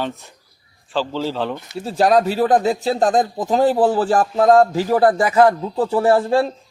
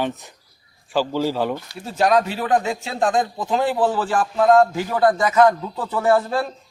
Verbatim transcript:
সবগুলোই ভালো। কিন্তু যারা ভিডিওটা দেখছেন তাদের প্রথমেই বলবো যে আপনারা ভিডিওটা দেখা দ্রুত চলে আসবেন,